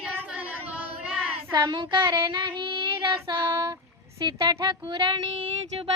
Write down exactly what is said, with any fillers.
सामु करे नहीं रस सीता ठाकुराणी जुबा